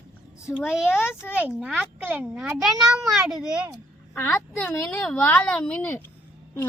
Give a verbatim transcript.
சுவையோ சுவை, நாக்குல நடனம் ஆடுது. ஆத்து மீன், வாழை மீன்,